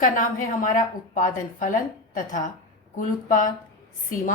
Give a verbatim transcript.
का नाम है हमारा उत्पादन फलन तथा कुल उत्पाद, सीमा